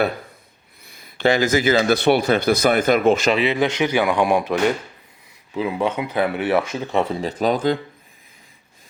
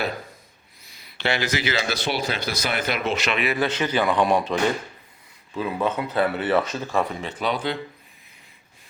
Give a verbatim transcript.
Dəhlizə girəndə sol tərəfdə sanitar qovşaq yerləşir, yəni hamam tualet. Buyurun, baxın, təmiri yaxşıdır, kafil metlaqdır.